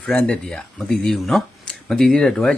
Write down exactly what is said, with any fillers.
friend တဲ့တရားမသိသေးဘူးเนาะမသိသေးတဲ့တော့